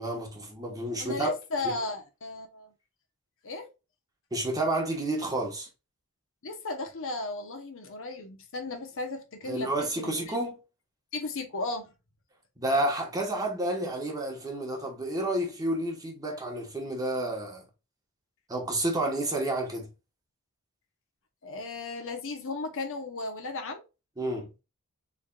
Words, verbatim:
اه مش مش انا متابع. لسه آه، ايه مش متابع عندي جديد خالص. لسه داخله والله من قريب، استنى بس عايزه افتكر اللي هو لك السيكو اسمه ايه. سيكو سيكو سيكو، اه. ده ح- كذا حد قال لي عليه بقى الفيلم ده. طب ايه رأيك فيه وليه الفيدباك عن الفيلم ده، او قصته عن ايه سريعا كده؟ آه، لذيذ. هما كانوا ولاد عم، امم